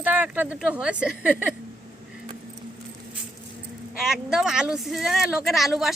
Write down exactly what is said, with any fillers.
তাও একটা দুটো হয়েছে। একদম আলু সিজনে লোকের আলু